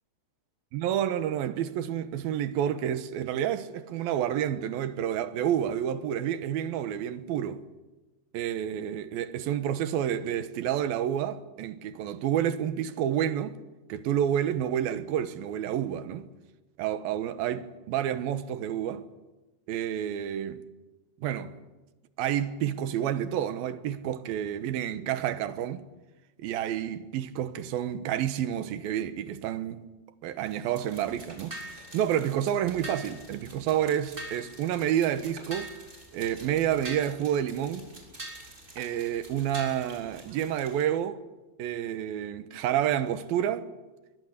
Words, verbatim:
No, no, no, no. El pisco es un, es un licor que es, en realidad es, es como un aguardiente, ¿no? Pero de, de uva, de uva pura. Es bien, es bien noble, bien puro. Eh, es un proceso de, de destilado de la uva en que cuando tú hueles un pisco bueno, que tú lo hueles, no huele a alcohol, sino huele a uva, ¿no? A- a una- hay varios mostos de uva. Eh, bueno, hay piscos igual de todo, ¿no? Hay piscos que vienen en caja de cartón y hay piscos que son carísimos y que, y que están eh, añejados en barricas, ¿no? No, pero el pisco sour es muy fácil. El pisco sour es, es una medida de pisco, eh, media medida de jugo de limón, eh, una yema de huevo, eh, jarabe de angostura